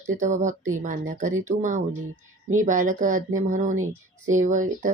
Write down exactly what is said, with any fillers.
तव भक्ती मान्य करी तू माऊली, मी बालक अज्ञ म्हणून सेवित